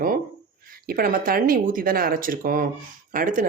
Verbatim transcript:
இப்போ நம்ம தண்ணி ஊற்றி தானே அரைச்சிருக்கோம். அடுத்து